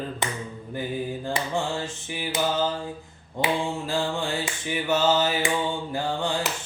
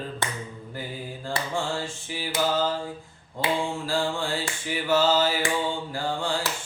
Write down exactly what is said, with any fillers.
भोले नमः शिवाय, ओम नमः शिवाय, ओम नमः